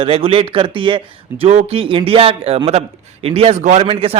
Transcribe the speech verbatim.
regulate करती है, जो कि इंडिया मतलब इंडिया गवर्नमेंट के साथ